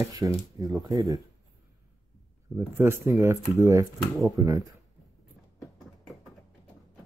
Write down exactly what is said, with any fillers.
action is located. So the first thing I have to do, I have to open it.